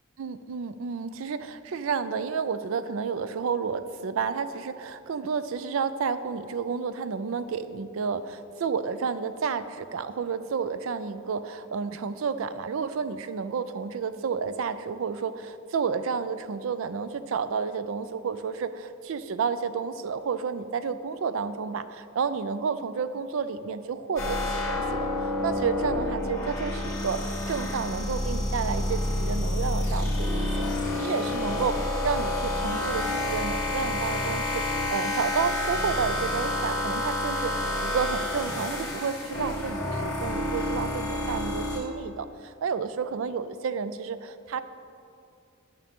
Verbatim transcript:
嗯嗯嗯，其实是这样的，因为我觉得可能有的时候裸辞吧，它其实更多的其实是要在乎你这个工作它能不能给你一个自我的这样的一个价值感，或者说自我的这样的一个嗯成就感吧。如果说你是能够从这个自我的价值，或者说自我的这样的一个成就感，能去找到一些东西，或者说是去学到一些东西的，或者说你在这个工作当中吧，然后你能够从这个工作里面去获得一些东西的，那其实这样的话，其实它就是一个正向，能够给你带来一些积极的能量的这样子的一个信息，也是能够让你去从这个积极的能量当中去，嗯，找到收获到一些东西吧。可能它就是一个很正常，它是不会去浪费你的时间，也不会去浪费你的这样的一个精力的。那有的时候可能有一些人，其实他